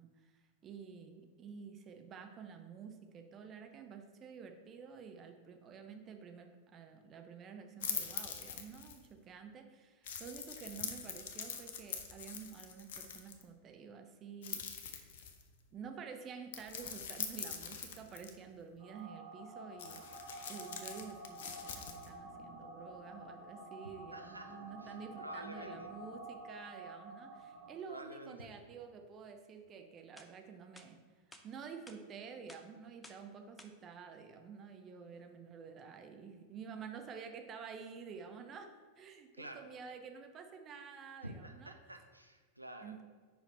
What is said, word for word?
y, y se va con la música y todo. La verdad que me pareció divertido y al, obviamente el primer, a, la primera reacción fue wow, digamos, no, choqueante. Lo único que no me pareció fue que había algunas personas, como te digo, así no parecían estar disfrutando de la música, parecían dormidas en el piso y, y yo digo que están haciendo drogas o algo así, digamos, no están disfrutando de la música, digamos, ¿no? Es lo único negativo que puedo decir, que, que la verdad que no me no disfruté, digamos, ¿no? Y estaba un poco asustada, digamos, ¿no? Y yo era menor de edad y mi mamá no sabía que estaba ahí, digamos, ¿no? Y con miedo de que no me pase nada, digamos, ¿no? Claro.